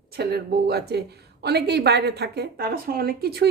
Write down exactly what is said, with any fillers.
ছেলের বউ আছে, অনেকেই বাইরে থাকে, তারা অনেক কিছুই